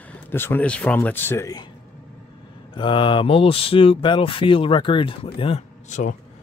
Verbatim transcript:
This one is from, let's see, uh, Mobile Suit Battlefield Record. Yeah, so